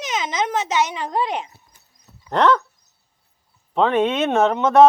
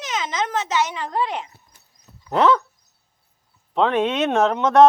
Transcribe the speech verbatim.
કે નર્મદા એના ઘરે. હે પણ ઈ નર્મદા